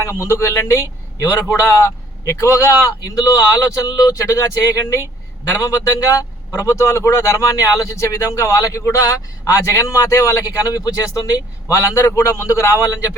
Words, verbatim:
ముందుకు వెళ్ళండి. ఎవరు కూడా ఎక్కువగా ఇందులో ఆలోచనలు చెడుగా చేయకండి. ధర్మబద్ధంగా ప్రభుత్వాలు కూడా ధర్మాన్ని ఆలోచించే విధంగా వాళ్ళకి కూడా ఆ జగన్మాతే వాళ్ళకి కనువిప్పు చేస్తుంది. వాళ్ళందరూ కూడా ముందుకు రావాలని చెప్పి